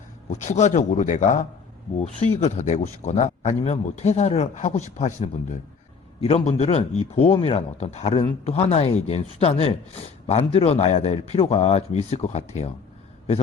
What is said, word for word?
뭐 추가적으로 내가 뭐 수익을 더 내고 싶거나 아니면 뭐 퇴사를 하고 싶어 하시는 분들, 이런 분들은 이 보험이라는 어떤 다른 또 하나의 수단을 만들어 놔야 될 필요가 좀 있을 것 같아요.